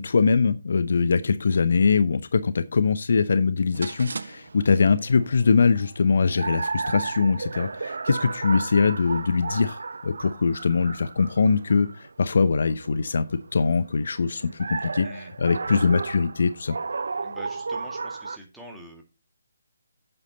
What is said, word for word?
toi-même, heu, de il y a quelques années ou en tout cas quand tu as commencé à faire les modélisations, où tu avais un petit peu plus de mal justement à gérer la frustration et cetera? Qu'est-ce que tu essayerais de de lui dire, heu, pour que justement lui faire comprendre que parfois, voilà, il faut laisser un peu de temps, que les choses sont plus compliquées, Mmh. avec plus de maturité, tout ça? Bah, justement, je pense que c'est le temps le